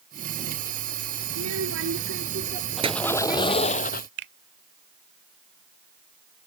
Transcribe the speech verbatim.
No one could